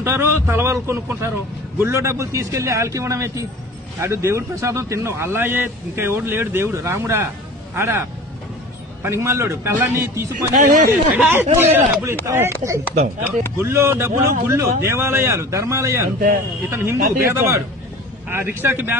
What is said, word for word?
ఉంటారు, తలవారు కొనుక్కుంటారు. గుళ్ళో డబ్బులు తీసుకెళ్లి వాళ్ళకి ఇవ్వడం ఏంటి? ఆడు దేవుడి ప్రసాదం తిన్నాం. అల్లాయే ఇంకా ఎవడు లేడు దేవుడు. రాముడా ఆడా పనికిమాలోడు పిల్లల్ని తీసుకొని డబ్బులు ఇస్తాం. గుళ్ళో డబ్బులు గుళ్ళు, దేవాలయాలు, ధర్మాలయాలు. ఇతను హిందూ పేదవాడు. ఆ రిక్షాకి